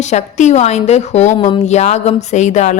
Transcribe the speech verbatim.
சக்தி வாய்ந்த ஹோமம் யாகம் செய்தாலும்